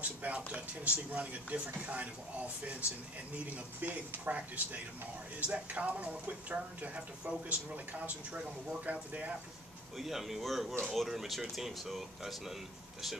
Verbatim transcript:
about uh, Tennessee running a different kind of offense and, and needing a big practice day tomorrow. Is that common on a quick turn to have to focus and really concentrate on the workout the day after? Well, yeah. I mean, we're we're an older, mature team, so that's nothing. That shouldn't